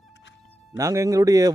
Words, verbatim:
நாங்கள் எங்களுடைய